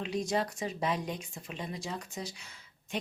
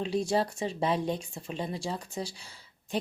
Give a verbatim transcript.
sıfırlayacaktır. Bellek sıfırlanacaktır.